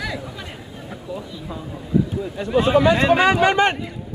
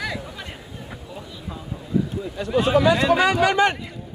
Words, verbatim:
Eh, Superman, Superman, man, man!